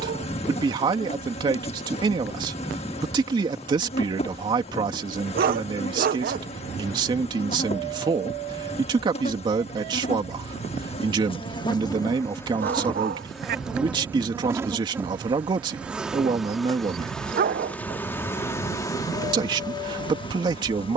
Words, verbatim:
would be highly advantageous to any of us, particularly at this period of high prices and culinary scarcity. In seventeen seventy-four, he took up his abode at Schwabach in Germany under the name of Count Soroki, which is a transposition of Ragozzi, a well-known nobleman. But plenty of